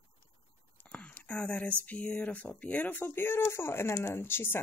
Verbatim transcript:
Oh, that is beautiful, beautiful, beautiful. And then, then she sent